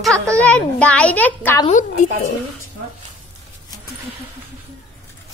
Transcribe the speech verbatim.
থাকলে ডাইরেক্ট কামড় দিত।